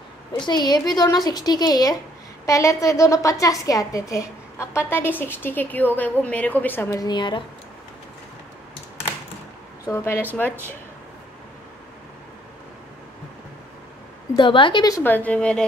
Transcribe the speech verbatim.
वैसे ये भी दोनों सिक्सटी के ही है, पहले तो ये दोनों पचास के आते थे, अब पता नहीं सिक्सटी के क्यों हो गए, वो मेरे को भी समझ नहीं आ रहा। तो so, पहले समझ दबा के भी समझ मेरे